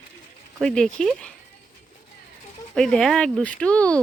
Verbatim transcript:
কই দেখি, ওই দেখ দুষ্টু।